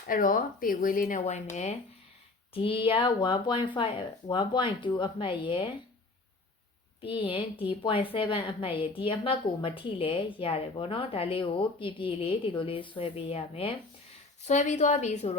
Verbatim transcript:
Ero, pig willing a wine, Dia one point five, one point two of my year, being D point seven of my year, dear Mago Matile, Yarebono, Daleo, Pipili, Diloli, Swabiame, Swabi Dobi, so